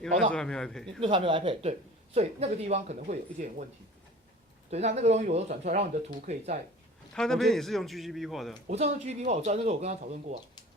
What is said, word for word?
因为那时候还没有 iPad， 那时候还没有 iPad， 对，所以那个地方可能会有一点问题。对，那那个东西我都转出来，让你的图可以在。他那边也是用 G G B 画的。我知道是 G G B 画，我知道那个我跟他讨论过啊。